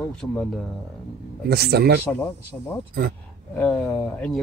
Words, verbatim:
ثم نستعمر صلاة صلاة آه. آه